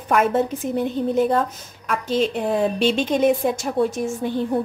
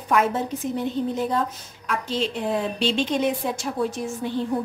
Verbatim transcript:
Fibre किसी में नहीं मिलेगा, आपके बेबी के लिए इससे अच्छा कोई चीज़ नहीं होगी।